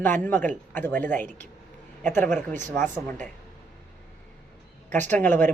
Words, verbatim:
നന്മകൾ അത് വലുതായിരിക്കും. എത്ര പേർക്ക് വിശ്വാസമുണ്ട്? കഷ്ടങ്ങൾ വരും